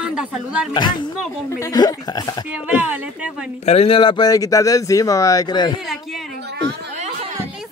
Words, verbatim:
Anda a saludarme. Ay, no, vos me dices. Bien brava la Stephanie. Pero él no la puede quitar de encima, va a creer. Sí, la quieren.